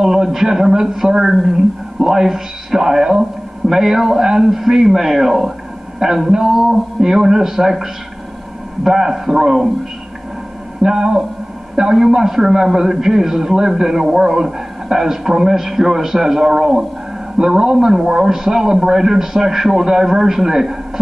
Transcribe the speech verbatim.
legitimate third lifestyle, male and female, and no unisex bathrooms. Now, now you must remember that Jesus lived in a world as promiscuous as our own. The Roman world celebrated sexual diversity.